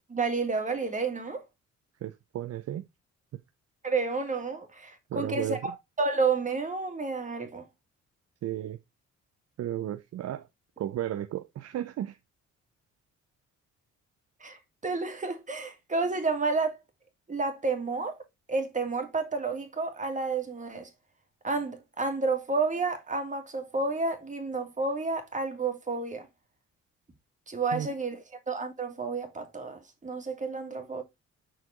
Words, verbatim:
Galileo Galilei, ¿no? Se supone, sí. Creo, ¿no? Con Pero que sea pues, Ptolomeo me da algo. sí, pero pues, ah, Copérnico. Tel- ¿Cómo se llama la, la temor? El temor patológico a la desnudez. And- androfobia, amaxofobia, gimnofobia, algofobia. Si voy a seguir diciendo androfobia para todas. No sé qué es la androfobia.